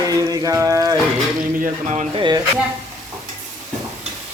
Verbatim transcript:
ఇక ఏమేమి చేస్తున్నామంటే